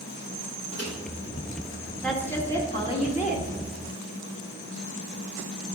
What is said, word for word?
That's just it. Follow your zip.